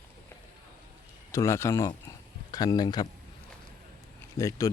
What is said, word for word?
ธุระข้างนอกคันหนึ่งครับเลขตัว